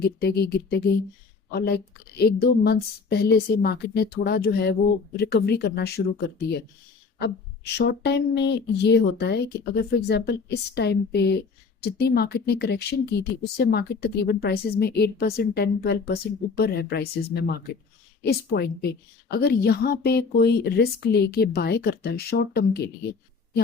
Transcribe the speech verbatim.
गिरते गई गिरते गई और लाइक एक दो मंथ्स पहले से मार्केट ने थोड़ा जो है वो रिकवरी करना शुरू कर दी है। अब शॉर्ट टाइम में ये होता है कि अगर फॉर एग्जांपल इस टाइम पे जितनी मार्केट ने करेक्शन की थी उससे मार्केट तकरीबन प्राइसेस में eight percent ten twelve percent ऊपर है प्राइसेस में मार्केट इस पॉइंट पे। अगर यहाँ पे कोई रिस्क लेके बाय करता है शॉर्ट टर्म के लिए